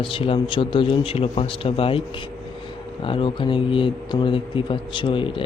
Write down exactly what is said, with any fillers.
ছিলাম চোদ্দো জন, ছিল পাঁচটা বাইক। আর ওখানে গিয়ে তোমরা দেখতেই পাচ্ছ এটা